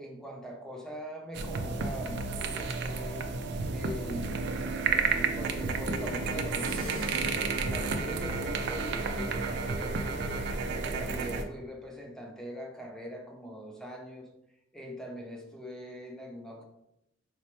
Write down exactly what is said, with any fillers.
En cuanta cosa me convocaban, eh, porque por lo menos antes de ser profesor, eh, fui representante de la carrera como dos años, eh, también estuve en alguna